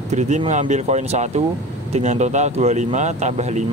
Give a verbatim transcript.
Berarti mengambil koin satu dengan total dua puluh lima tambah lima